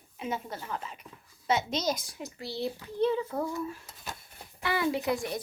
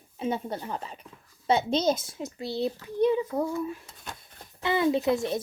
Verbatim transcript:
and nothing in the hot bag. But this is pretty beautiful. And because it is